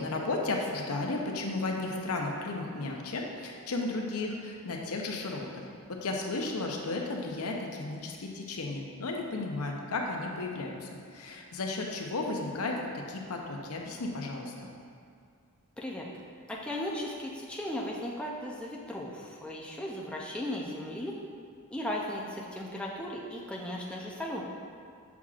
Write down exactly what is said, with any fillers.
На работе обсуждали, почему в одних странах климат мягче, чем в других, на тех же широтах. Вот я слышала, что это влияет на климатические течения, но не понимаю, как они появляются. За счет чего возникают такие потоки? Объясни, пожалуйста. Привет. Океанические течения возникают из-за ветров, а еще из-за вращения Земли и разницы в температуре и, конечно же, солей.